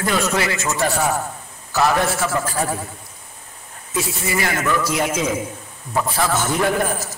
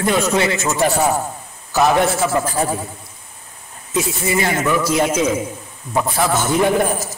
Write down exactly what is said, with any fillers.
ने उसको एक छोटा सा कागज का बक्सा दिया। स्त्री ने अनुभव किया कि बक्सा भारी लग रहा था।